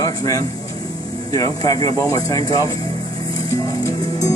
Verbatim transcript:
Sucks, man. You know, packing up all my tank tops.